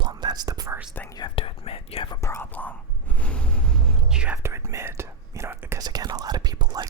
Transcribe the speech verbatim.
problem. That's the first thing you have to admit. You have a problem. You have to admit, you know, because again, a lot of people like